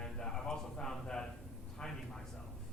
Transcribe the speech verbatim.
And uh, I've also found that timing myself